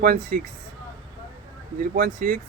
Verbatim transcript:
point six zero point six